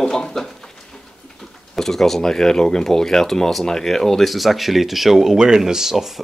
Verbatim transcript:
fant det. Så skal sånn her Logan Paul greit om å sånn her, oh, this is actually to show awareness of